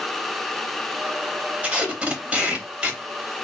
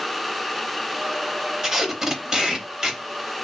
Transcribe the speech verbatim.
(no speech)